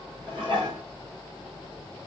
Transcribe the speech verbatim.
(no speech)